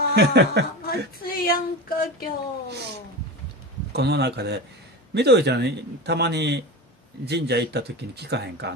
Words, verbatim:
暑いやんか今日。この中でみどりちゃんにたまに神社行った時に聞かへんか、